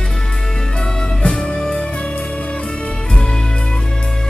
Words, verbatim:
(no speech)